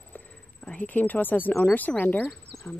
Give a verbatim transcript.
Uh, he came to us as an owner surrender. Um,